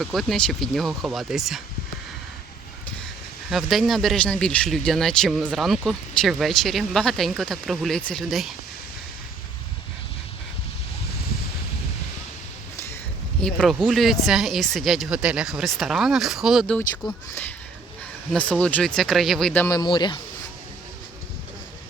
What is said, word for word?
Викотне, щоб від нього ховатися. Вдень набережна більш людяна, ніж зранку чи ввечері. Багатенько так прогуляється людей. І прогулюються, і сидять в готелях, в ресторанах в холодочку, насолоджуються краєвидами моря.